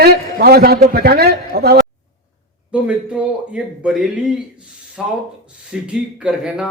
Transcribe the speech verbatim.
बाबा साहब को पहचाने और बाबा। तो मित्रों, ये बरेली साउथ सिटी करगना